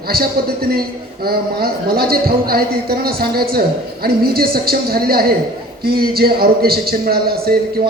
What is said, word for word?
अशा पद्धतीने मला जे ठाऊक आहे ते इतरांना सांगायचं आणि मी जे सक्षम झालेले आहे की जे आरोग्य शिक्षण मिळालं असेल किंवा